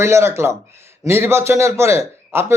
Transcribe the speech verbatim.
মহিলা রাখলাম। নির্বাচনের পরে আপনি